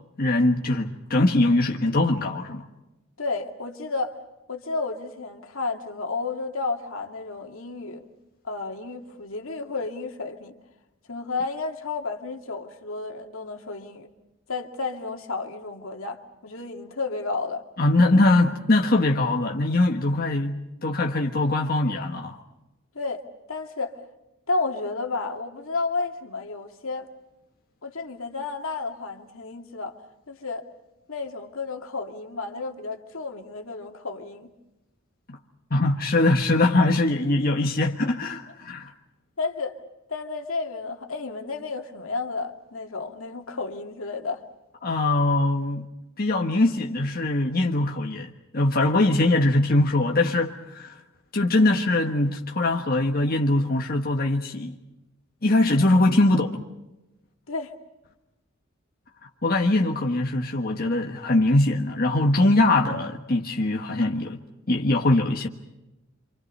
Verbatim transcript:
人就是整体英语水平都很高，是吗？对，我记得，我记得我之前看整个欧洲调查那种英语，呃，英语普及率或者英语水平，整个荷兰应该是超过百分之九十多的人都能说英语，在在这种小语种国家，我觉得已经特别高了。啊，那那那特别高了，那英语都快都快可以做官方语言了啊。对，但是，但我觉得吧，我不知道为什么有些，我觉得你在加拿大的话，你肯定知道，就是那种各种口音嘛，那种比较著名的各种口音。啊，是的，是的，还是有有有一些。但是，但在这边的话，哎，你们那边有什么样的那种那种口音之类的？嗯，比较明显的是印度口音，呃，反正我以前也只是听说，但是就真的是你突然和一个印度同事坐在一起，一开始就是会听不懂。对，我感觉印度口音是是我觉得很明显的，然后中亚的地区好像有也也会有一些。